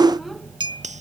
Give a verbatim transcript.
(no speech)